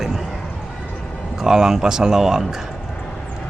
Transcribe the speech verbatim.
Kalang pa sa lawag.